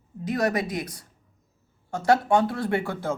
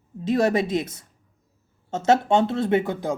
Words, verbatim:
D Y by D x, অর্থাৎ অন্তরজ বের করতে হবে।